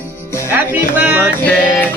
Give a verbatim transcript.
Happy birthday